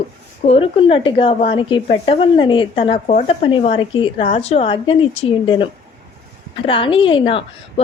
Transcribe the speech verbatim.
కోరుకున్నట్టుగా వానికి పెట్టవలనని తన కోట పని వారికి రాజు ఆజ్ఞనిచ్చియుండెను. రాణి అయిన